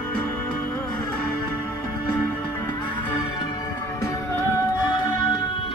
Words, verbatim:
(no speech)